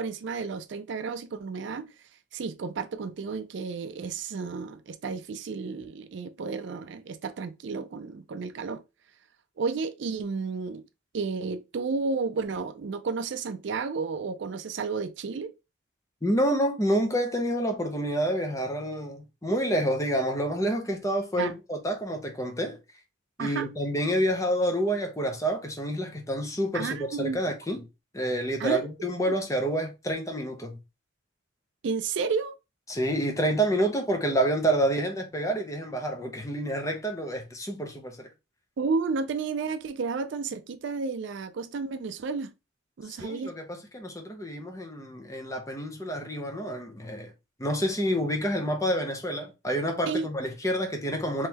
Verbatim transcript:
por encima de los treinta grados y con humedad, sí, comparto contigo en que es, ah, está difícil eh, poder eh, estar tranquilo con, con el calor. Oye, y mm, eh, tú, bueno, ¿no conoces Santiago o conoces algo de Chile? No, no, nunca he tenido la oportunidad de viajar al- muy lejos, digamos. Lo más lejos que he estado fue en Ah, Bogotá, como te conté. Y ajá. también he viajado a Aruba y a Curazao, que son islas que están súper, súper Ah, cerca de aquí. Eh, ah, literalmente un vuelo hacia Aruba es treinta minutos. ¿en serio? Sí, y treinta minutos porque el avión tarda diez en despegar y diez en bajar, porque en línea recta no, es súper, súper cerca. Oh, no tenía idea que quedaba tan cerquita de la costa en Venezuela. No Sí, lo sabía. que pasa es que nosotros vivimos en, en la península arriba, ¿no? En, eh, no sé si ubicas el mapa de Venezuela. Hay una parte Sí. como a la izquierda que tiene como una